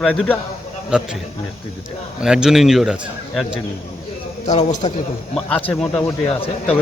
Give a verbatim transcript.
প্রায় দুটা রাত্রি রাত্রি দুটা মানে একজন ইনজিওর্ড আছে একজন ইনজিওর্ড তার অবস্থা কিরকম আছে মোটামুটি আছে তবে